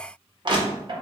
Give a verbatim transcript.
(no speech)